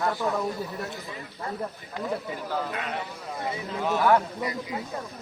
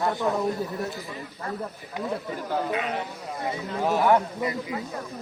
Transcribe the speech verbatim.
তালিকা তালিকা